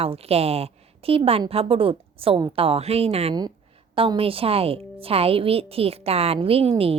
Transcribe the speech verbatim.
เก่าแก่ที่บรรพบุรุษส่งต่อให้นั้นต้องไม่ใช่ใช้วิธีการวิ่งหนี